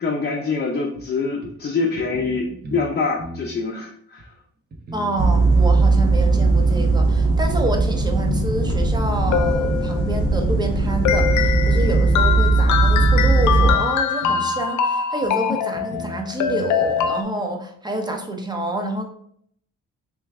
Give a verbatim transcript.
更干净了，就直直接便宜量大就行了。哦，我好像没有见过这个，但是我挺喜欢吃学校旁边的路边摊的，就是有的时候会炸那个臭豆腐，哦，我觉得好香。它有时候会炸那个炸鸡柳，然后还有炸薯条，然后